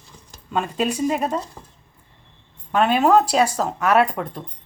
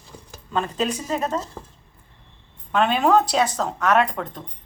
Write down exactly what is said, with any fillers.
మనకు తెలిసిందే కదా, మనమేమో చేస్తాం ఆరాటపడుతూ,